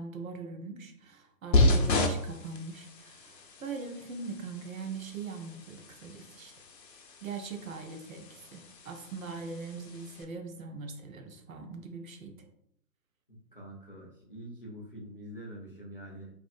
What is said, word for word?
Duvar örülmüş. Arkada giriş kapanmış. Böyle bir filmdi kanka. Yani şeyi anlatıyordu kısacası işte. Gerçek aile sevgisi. Aslında ailelerimiz bizi seviyor, biz de onları seviyoruz falan gibi bir şeydi. Kanka iyi ki bu filmi izlememişim yani.